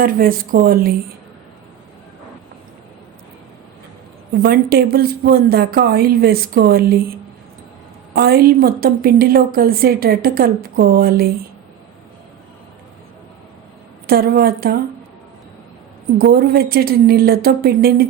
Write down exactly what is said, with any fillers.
వేసుకోవాలి. One table spoon దాకా oil వేసుకోవాలి. ఆయిల్ మొత్తం పిండిలో కలిసేటట్టు కలుపుకోవాలి. తర్వాత గోరువెచ్చటి నీళ్ళతో పిండిని